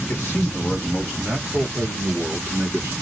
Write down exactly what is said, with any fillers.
Casinos are the most natural home in the world to make a